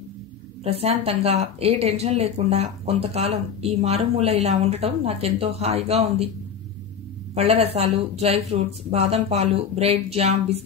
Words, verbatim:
ప్రశాంతంగా ఏ టెన్షన్ లేకుండా కొంతకాలం ఈ మారుమూల ఇలా ఉండటం నాకెంతో హాయిగా ఉంది. పళ్ళ రసాలు, డ్రై ఫ్రూట్స్, బాదం పాలు, బ్రెడ్, జామ్, బిస్కెట్